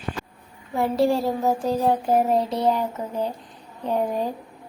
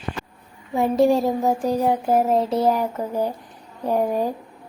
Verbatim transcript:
വണ്ടി വരുമ്പോഴത്തേക്കൊക്കെ റെഡിയാക്കുകയാണ്.